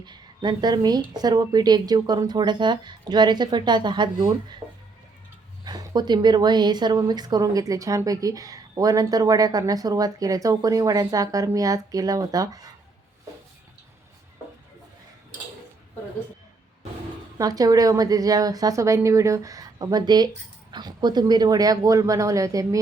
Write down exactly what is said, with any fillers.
नंतर मी सर्व पीठ एकजीव करून थोडासा ज्वारीच्या पिठाचा हात घेऊन कोथिंबीर व हे सर्व मिक्स करून घेतले छानपैकी व नंतर वड्या करण्यास सुरुवात केली. चौकोनी वड्यांचा आकार मी आज केला होता. मागच्या व्हिडिओमध्ये ज्या सासूबाईंनी व्हिडिओमध्ये कोथिंबीर वड्या गोल बनवल्या होत्या, मी